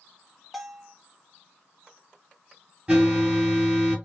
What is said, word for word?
(no speech)